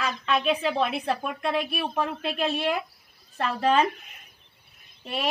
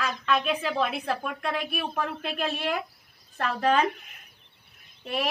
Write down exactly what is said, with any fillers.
आ, आगे से body support करेगी ऊपर उठने के लिए। सावधान। एक